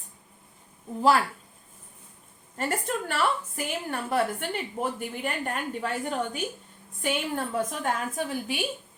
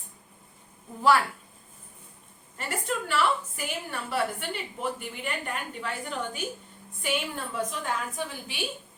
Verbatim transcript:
one. Understood now? Same number, isn't it? Both dividend and divisor are the same number. So the answer will be